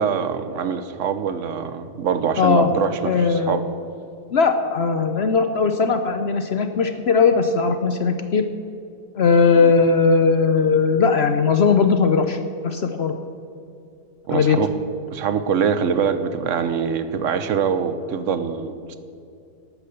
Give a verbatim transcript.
عامل اصحاب ولا برضو عشان ما اه بتروحش ما فيش آه، اصحاب؟ لا، آه لان رحت اول سنه فعندي ناس هناك مش كتير قوي، بس اعرف ناس هناك كتير. آه لا يعني معظمهم برضه ما بيروحش نفس الحوار ده، اغلبيته. واصحابك اصحاب الكليه خلي بالك بتبقى يعني بتبقى عشره وبتفضل